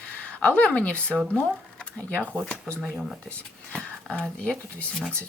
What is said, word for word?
Але мені все одно, я хочу познайомитись. Є тут вісімнадцять